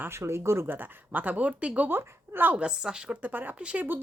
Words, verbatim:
আসলে এই গরু গাদা মাথা ভর্তি গোবর লাউ গাছ চাষ করতে পারে, আপনি সেই বুদ্ধি